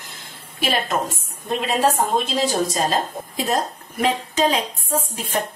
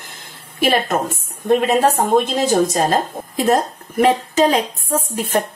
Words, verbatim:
Electrons. ഇവിടെ എന്താ സംഭവിക്കുന്നത് ചോദിച്ചാൽ ഇത് മെറ്റൽ എക്സസ് ഡിഫക്റ്റ്